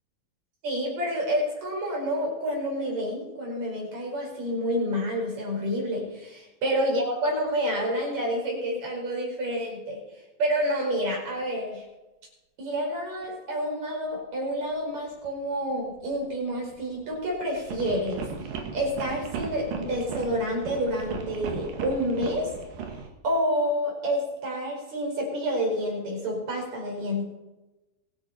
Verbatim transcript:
Sí, pero es como, no, cuando me ven, cuando me ven caigo así muy mal, o sea, horrible. Pero ya cuando me hablan ya dicen que es algo diferente. Pero no, mira, a ver, yéndonos en un lado, en un lado más como íntimo, así, ¿tú qué prefieres? ¿Estar sin de- desodorante durante un mes o estar sin cepillo de dientes o pasta de dientes?